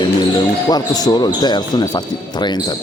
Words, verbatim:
nel quarto solo, il terzo ne ha fatti trenta.